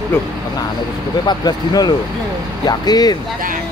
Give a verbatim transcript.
Loh, tenan aku sedepe empat belas dino lho. Yakin? Yakin.